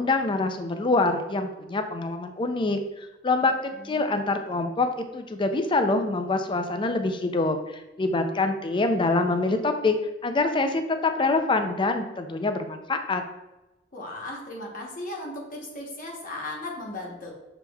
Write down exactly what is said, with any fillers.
Undang narasumber luar yang punya pengalaman unik. Lomba kecil antar kelompok itu juga bisa loh membuat suasana lebih hidup. Libatkan tim dalam memilih topik agar sesi tetap relevan dan tentunya bermanfaat. Wah, terima kasih ya untuk tips-tipsnya, sangat membantu.